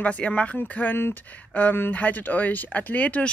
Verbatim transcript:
Was ihr machen könnt, ähm, haltet euch athletisch